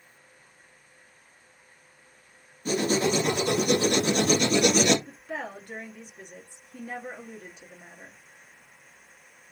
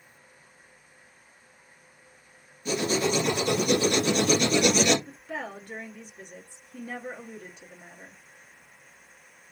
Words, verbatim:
With Belle, during these visits, he never alluded to the matter.